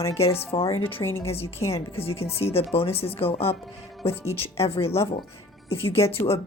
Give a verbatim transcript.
want to get as far into training as you can, because you can see the bonuses go up with each every level. If you get to a